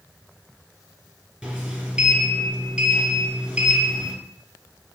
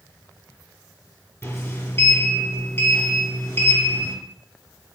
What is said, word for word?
(no speech)